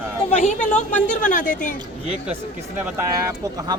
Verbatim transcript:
तो वहीं पे लोग मंदिर बना देते हैं। ये किस, किसने बताया आपको? कहाँ